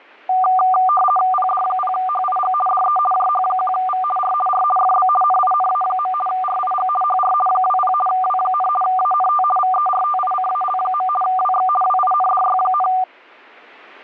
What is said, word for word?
(no speech)